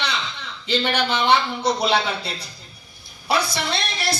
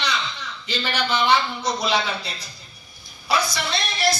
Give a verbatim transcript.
ये मेरा माँ बाप हमको बोला करते थे। और समय के